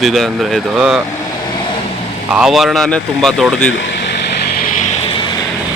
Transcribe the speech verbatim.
ಇದೆ ಅಂದರೆ ಇದು ಆವರಣನೇ ತುಂಬ ದೊಡ್ಡದಿದು.